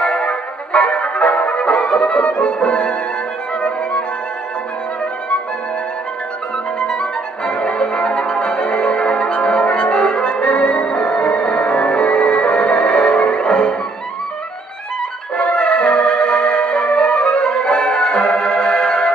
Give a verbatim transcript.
(no speech)